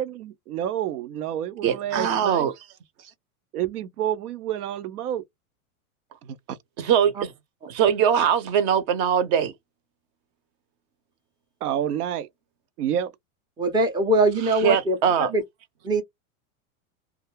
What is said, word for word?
No, no, it was Get last night. out. It before we went on the boat. So, so your house been open all day? All night. Yep. Well, they well, you know Shut what? The apartment needs